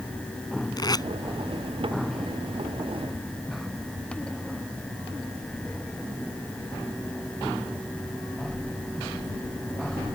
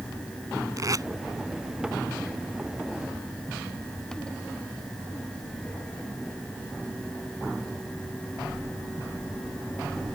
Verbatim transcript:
(no speech)